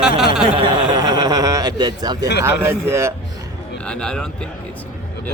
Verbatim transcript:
That's something happens. Yeah. And I don't think it's